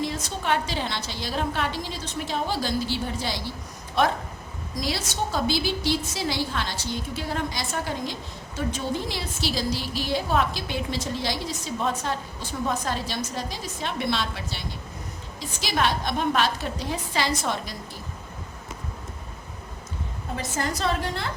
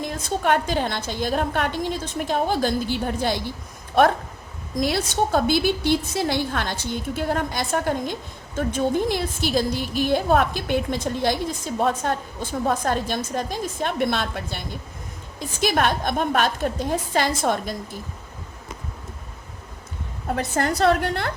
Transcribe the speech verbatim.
Nails को काटते रहना चाहिए। अगर हम काटेंगे नहीं तो उसमें क्या होगा, गंदगी भर जाएगी। और नेल्स को कभी भी टीथ से नहीं खाना चाहिए, क्योंकि अगर हम ऐसा करेंगे तो जो भी नेल्स की गंदगी है वो आपके पेट में चली जाएगी, जिससे बहुत सारे उसमें बहुत सारे जर्म्स रहते हैं, जिससे आप बीमार पड़ जाएंगे। इसके बाद अब हम बात करते हैं सेंस ऑर्गन की। अवर सेंस ऑर्गन आर